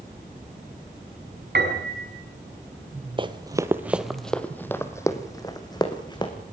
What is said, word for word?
(no speech)